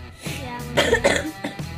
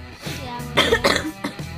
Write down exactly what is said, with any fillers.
Yeah.